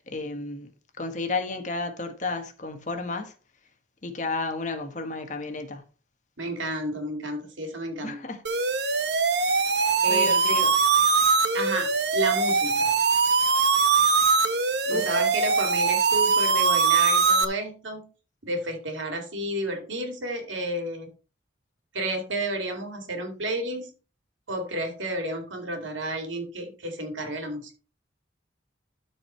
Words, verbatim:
eh, conseguir a alguien que haga tortas con formas y que haga una con forma de camioneta. Me encanta, me encanta, sí, eso me encanta. Muy divertido. Ajá, la música. Tú sabes que la familia es súper de bailar y todo esto, de festejar así, divertirse. Eh, ¿Crees que deberíamos hacer un playlist o crees que deberíamos contratar a alguien que, que se encargue de la música?